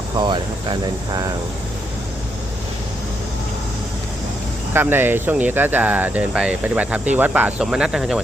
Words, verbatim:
พอนะครับการเดินทางครับในช่วงนี้ก็จะเดินไปปฏิบัติธรรมที่วัดป่าสมณัฐนะครับจังหวัด